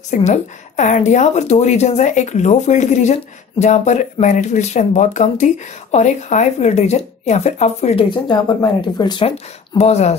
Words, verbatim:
Signal. And यहाँ पर दो रीजन है, एक लो फील्ड की रीजन जहाँ पर मैग्नेटिक फील्ड स्ट्रेंथ बहुत कम थी, और एक हाई फील्ड रीजन या फिर अप फील्ड रीजन जहाँ पर मैग्नेटिक फील्ड स्ट्रेंथ बहुत ज्यादा